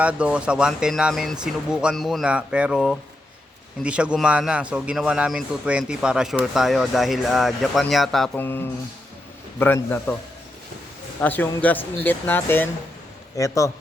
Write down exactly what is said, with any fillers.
Sa one ten namin sinubukan muna pero hindi siya gumana. So ginawa namin two twenty para sure tayo dahil uh, Japan yata tong brand na to. Tapos yung gas inlet natin, eto.